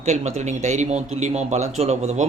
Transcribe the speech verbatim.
மக்கள் மத்தியில் நீங்கள் தைரியமாகவும் துல்லியமாகவும் பலன் சொல்ல உதவும்.